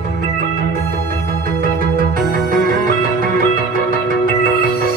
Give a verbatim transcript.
(no speech)